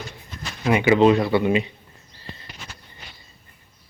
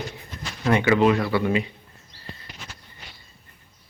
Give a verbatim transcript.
आणि इकडे बघू शकता तुम्ही